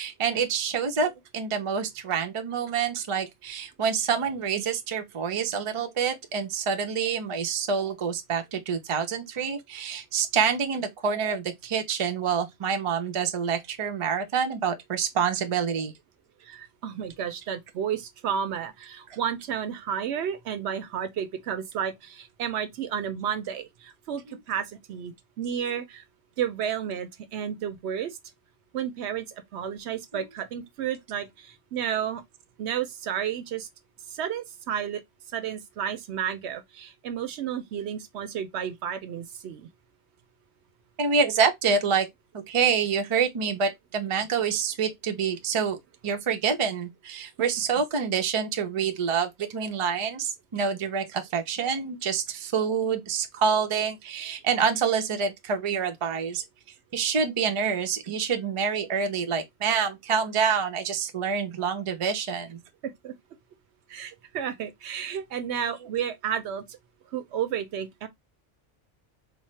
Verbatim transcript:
And it shows up in the most random moments, like when someone raises their voice a little bit, and suddenly my soul goes back to two thousand three, standing in the corner of the kitchen while my mom does a lecture marathon about responsibility. Oh my gosh, that voice trauma. One tone higher, and my heart rate becomes like M R T on a Monday. Full capacity, near derailment, and the worst, when parents apologize by cutting fruit, like, no, no, sorry, just sudden silent, sudden slice mango. Emotional healing sponsored by vitamin C. And we accept it, like, okay, you hurt me, but the mango is sweet to be, so you're forgiven. We're so conditioned to read love between lines, no direct affection, just food, scalding, and unsolicited career advice. You should be a nurse. You should marry early. Like, ma'am, calm down. I just learned long division. Right. And now we're adults who overthink